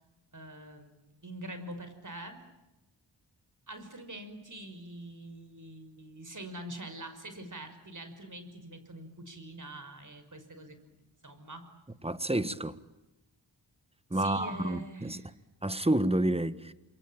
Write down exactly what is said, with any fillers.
eh, in grembo per te, altrimenti sei un'ancella, se sei fertile, altrimenti ti mettono in cucina e queste cose qui, insomma. Pazzesco, ma Sì, è... assurdo direi.